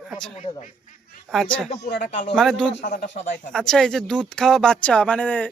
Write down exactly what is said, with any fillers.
আচ্ছা, মানে দুধ, আচ্ছা এই যে দুধ খাওয়া বাচ্চা মানে